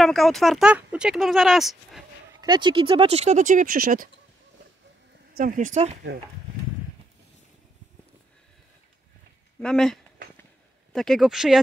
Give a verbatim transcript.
Bramka otwarta, uciekną zaraz. Krecik, idź zobaczyć, kto do ciebie przyszedł. Zamkniesz, co? Nie. Mamy takiego przyjaciela.